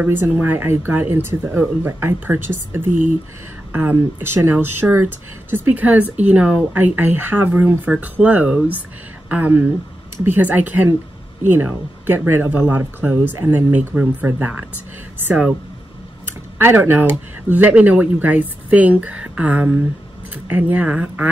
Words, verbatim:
The reason why I got into the, uh, I purchased the um, Chanel shirt, just because, you know, I, I have room for clothes, um, because I can, you know, get rid of a lot of clothes and then make room for that. So I don't know. Let me know what you guys think. Um, and yeah, I